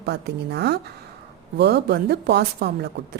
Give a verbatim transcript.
பார்த்தீங்கன்னா verb வந்து past formல கொடுத்திருக்காங்க.